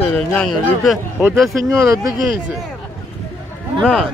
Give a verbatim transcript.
Nyanya, usted señora, ¿de qué dice? No.